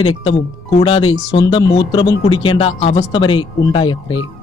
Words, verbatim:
രക്തവും കൂടാതെ സ്വന്തം മൂത്രവും കുടിക്കേണ്ട അവസ്ഥ വരെ ഉണ്ടായത്രേ.